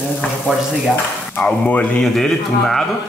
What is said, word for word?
Então já pode desligar. Ah, o molinho dele, tunado.